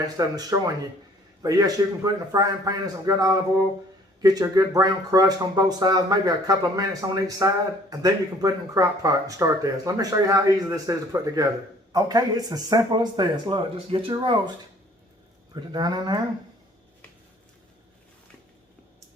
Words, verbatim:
instead of destroying you. But yes, you can put it in a frying pan in some good olive oil, get you a good brown crust on both sides, maybe a couple of minutes on each side, and then you can put it in a crock pot and start this. Let me show you how easy this is to put together. Okay, it's as simple as this. Look, just get your roast, put it down in there.